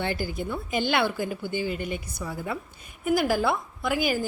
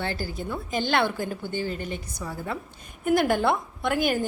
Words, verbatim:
ആയിട്ടിരിക്കുന്നു. എല്ലാവർക്കും എൻ്റെ പുതിയ വീഡിയോയിലേക്ക് സ്വാഗതം. ഇന്നുണ്ടല്ലോ ഉറങ്ങി എഴുന്നേറ്റ്